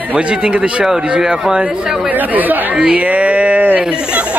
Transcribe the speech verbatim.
What did you think of the show? Did you have fun? The show was good. Yes.